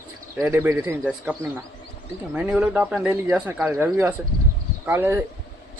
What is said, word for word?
Ready બેડી થઈને જશે કંપનીમાં. ઠીક છે. મેન્યુઅલ તો આપણે ડેલી જશે. કાલે રવિવાર છે, કાલે